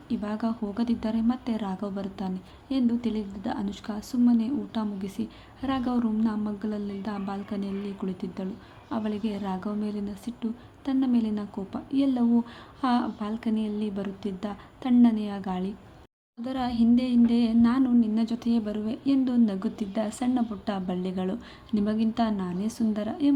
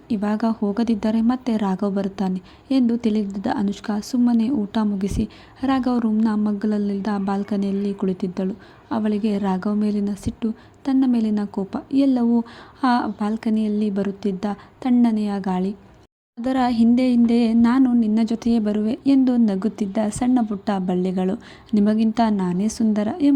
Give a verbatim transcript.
ಇವಾಗ ಹೋಗದಿದ್ದರೆ ಮತ್ತೆ ರಾಘವ್ ಬರುತ್ತಾನೆ ಎಂದು ತಿಳಿದಿದ್ದ ಅನುಷ್ಕಾ ಸುಮ್ಮನೆ ಊಟ ಮುಗಿಸಿ ರಾಘವ್ ರೂಮ್ನ ಮಗ್ಗಲಲ್ಲಿದ್ದ ಬಾಲ್ಕನಿಯಲ್ಲಿ ಕುಳಿತಿದ್ದಳು. ಅವಳಿಗೆ ರಾಘವ್ ಮೇಲಿನ ಸಿಟ್ಟು, ತನ್ನ ಮೇಲಿನ ಕೋಪ ಎಲ್ಲವೂ ಆ ಬಾಲ್ಕನಿಯಲ್ಲಿ ಬರುತ್ತಿದ್ದ ತಣ್ಣನೆಯ ಗಾಳಿ, ಅದರ ಹಿಂದೆ ಹಿಂದೆಯೇ ನಾನು ನಿನ್ನ ಜೊತೆಯೇ ಬರುವೆ ಎಂದು ನಗುತ್ತಿದ್ದ ಸಣ್ಣ ಪುಟ್ಟ ಬಳ್ಳಿಗಳು, ನಿಮಗಿಂತ ನಾನೇ ಸುಂದರ